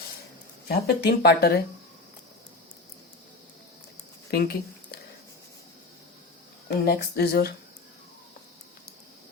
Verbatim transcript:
यहाँ पे तीन पार्टनर है, पिंकी। Next is your